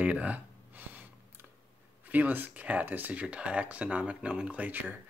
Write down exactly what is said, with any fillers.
Data. Felis cat, this is your taxonomic nomenclature.